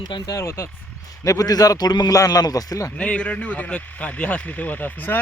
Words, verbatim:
तयार होतात नाही, पण ती जरा थोडी मग लहान लहान होत असतील ना. नाही, काधी असली ते होत असतील.